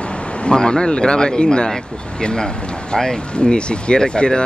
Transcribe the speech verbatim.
Juan Manuel grave Inda ni siquiera quiere dar